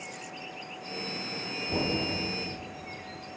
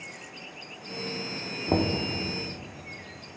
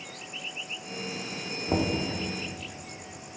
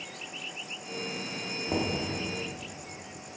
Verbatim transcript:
(no speech)